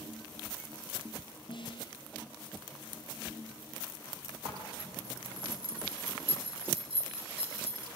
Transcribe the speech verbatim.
(no speech)